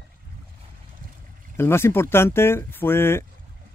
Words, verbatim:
El más importante fue